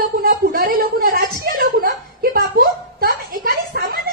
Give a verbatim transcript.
लोकोना पुढारी लोकोना राजकीय लोकोना की बापू तम एकानी सामान्य